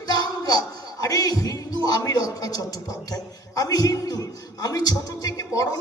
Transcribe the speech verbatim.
দাঙ্গা। আরে হিন্দু, আমি রত্না চট্টোপাধ্যায়, আমি হিন্দু, আমি ছোট থেকে বড়